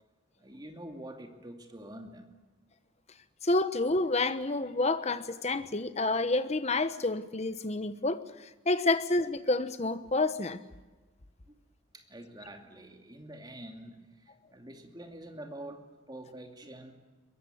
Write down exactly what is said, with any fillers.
You know what it took to earn them. So true, when you work consistently, uh, every milestone feels meaningful, like success becomes more personal. Exactly. In the end, discipline isn't about perfection,